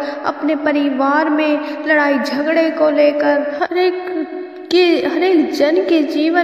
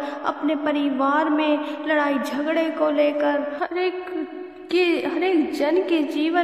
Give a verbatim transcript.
अपने परिवार में लड़ाई झगड़े को लेकर हर एक के हर एक जन के जीवन